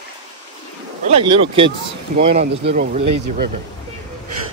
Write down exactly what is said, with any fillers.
We're like little kids going on this little lazy river.